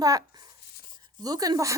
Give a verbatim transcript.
But Luke and Bob